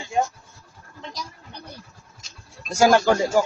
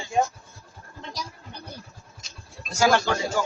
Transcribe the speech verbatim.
Bisa magkode ko.